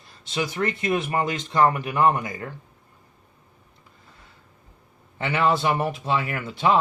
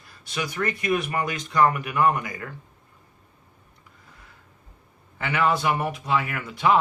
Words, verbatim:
So three q is my least common denominator. And now as I multiply here in the top,